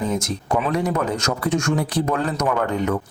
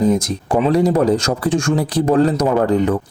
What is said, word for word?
নিয়েছি। কমলিনী বলে, সবকিছু শুনে কি বললেন তোমার বাড়ির লোক?